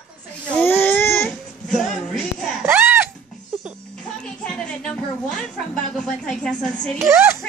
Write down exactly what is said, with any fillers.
The recap. Talking candidate number one from Bago Bantay, Quezon City.